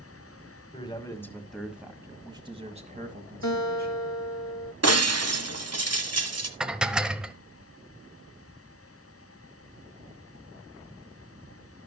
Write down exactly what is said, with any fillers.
There is evidence of a third factor, which deserves careful consideration.